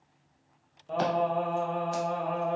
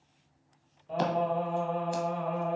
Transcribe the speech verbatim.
(no speech)